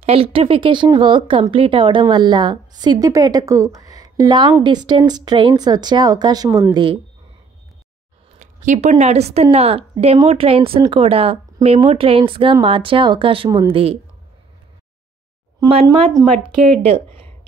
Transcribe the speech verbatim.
Electrification work complete అవడం వల్ల సిద్దిపేటకు long distance trains వచ్చే అవకాశం ఉంది. ఇప్పుడు నడుస్తున్న డెమో ట్రైన్స్ను కూడా మెమో ట్రైన్స్గా మార్చే అవకాశం ఉంది. మన్మాద్ మడ్కేడ్